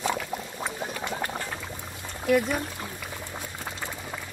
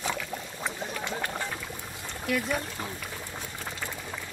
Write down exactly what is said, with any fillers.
हे जर